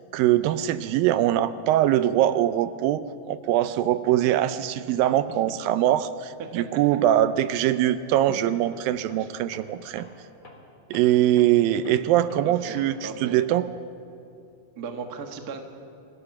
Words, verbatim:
que dans cette vie, on n'a pas le droit au repos. On pourra se reposer assez suffisamment quand on sera mort. Du coup, bah, dès que j'ai du temps, je m'entraîne, je m'entraîne, je m'entraîne. Et, et toi, comment tu, tu te détends? Bah moi principalement